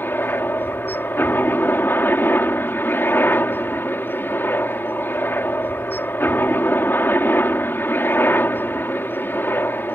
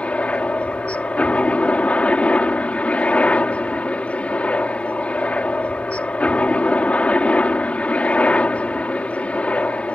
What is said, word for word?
(no speech)